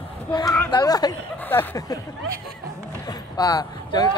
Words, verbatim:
Tự ơi. Tự. À, chơi